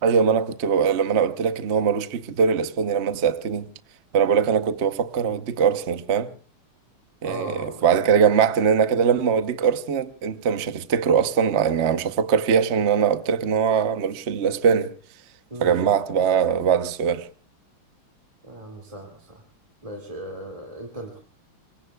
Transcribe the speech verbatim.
ايوه، ما انا كنت بقى لما انا قلت لك ان هو ملوش بيك في الدوري الاسباني لما انت سالتني، فانا بقول لك انا كنت بفكر اوديك ارسنال، فاهم؟ يعني اه. فبعد كده جمعت ان انا كده لما اوديك ارسنال انت مش هتفتكره اصلا، يعني مش هتفكر فيه عشان انا قلت لك ان هو ملوش في الاسباني. امم. فجمعت بقى بعد السؤال. يا عم سهل سهل. ماشي، آه، انت اللي